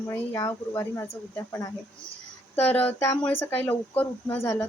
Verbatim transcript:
त्यामुळे या गुरुवारी माझं उद्यापन आहे. तर त्यामुळे सकाळी लवकर उठणं झालं.